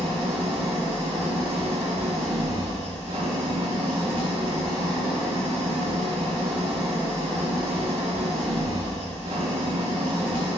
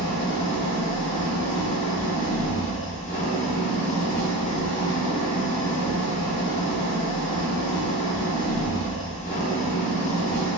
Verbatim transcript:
(no speech)